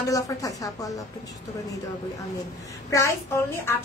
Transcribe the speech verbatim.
Bundle of our tax, hapo Allah, pinch to ganito, amin. Price only